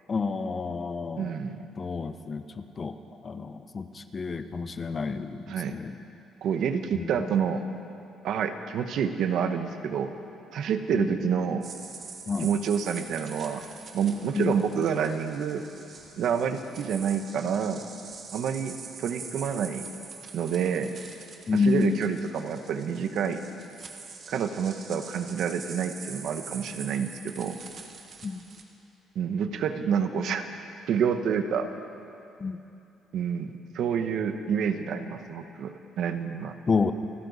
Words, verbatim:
ああ、うん。そうですね。ちょっと、あの、そっち系かもしれないではい。すね。こう、やりきった後うん。の、ああ、気持ちいいっていうのはあるんですけど、走ってる時の気持ちよさみたいなのは、まあ、もちろん僕がランニングがあまり好きじゃないから、あまり取り組まないので、う走れる距離ん。とかもやっぱり短いから楽しさを感じられてないっていうのもあるかもしれないんですけど、うん、どっちかっていうとなんかこう、修行というか、うん、そういうイメージがあります、僕、ランニングは。そう